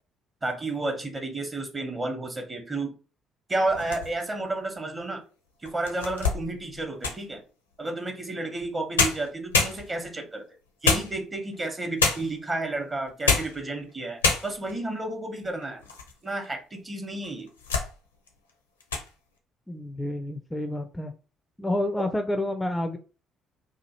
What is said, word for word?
ताकि वो अच्छी तरीके से उस पर इन्वॉल्व हो सके। फिर क्या ऐसा मोटा मोटा समझ लो ना कि फॉर एग्जाम्पल अगर तुम ही टीचर होते, ठीक है, अगर तुम्हें किसी लड़के की कॉपी दी जाती तो तुम उसे कैसे चेक करते? यही देखते कि कैसे लिखा है लड़का, कैसे रिप्रेजेंट किया है, बस वही हम लोगों को भी करना है। इतना हैक्टिक चीज नहीं है ये। जी जी, सही बात है। और आशा करूंगा मैं आगे